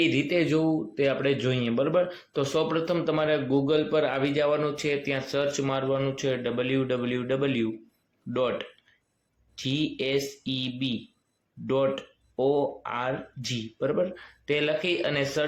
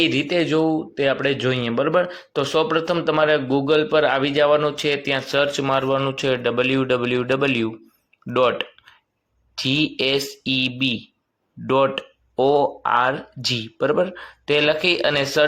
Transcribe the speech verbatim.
એ રીતે જોવું તે આપણે જોઈએ, બરાબર। તો સૌપ્રથમ તમારે ગૂગલ પર આવી જવાનું છે, ત્યાં સર્ચ મારવાનું છે W W W dot G S ઈ B dot O R G, બરાબર। તે લખી અને સર્ચ